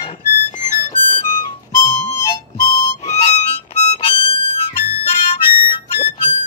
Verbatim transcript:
(no speech)